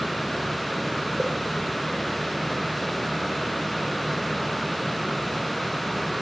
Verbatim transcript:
(no speech)